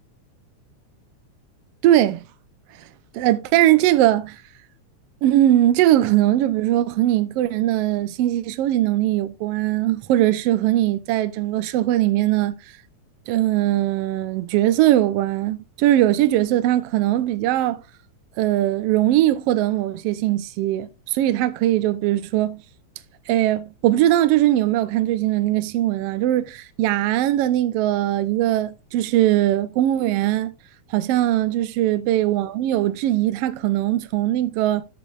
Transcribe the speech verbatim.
对，呃，但是这个，嗯，这个可能就比如说和你个人的信息收集能力有关，或者是和你在整个社会里面的，嗯、角色有关。就是有些角色他可能比较，呃，容易获得某些信息，所以他可以就比如说，哎，我不知道，就是你有没有看最近的那个新闻啊？就是雅安的那个一个就是公务员。好像就是被网友质疑他可能从那个